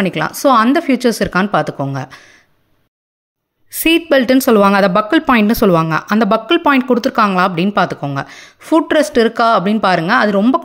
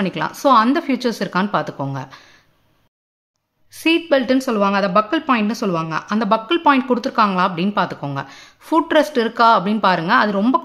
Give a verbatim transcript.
பண்ணிக்கலாம். ஸோ அந்த ஃபியூச்சர்ஸ் இருக்கான்னு பார்த்துக்கோங்க. சீட் பெல்ட்னு சொல்லுவாங்க, அதை பக்கிள் பாயிண்ட்னு சொல்லுவாங்க. அந்த பக்கிள் பாயிண்ட் கொடுத்துருக்காங்களா அப்படின்னு பார்த்துக்கோங்க. ஃபுட் ரெஸ்ட் இருக்கா அப்படின்னு பாருங்கள். அது ரொம்ப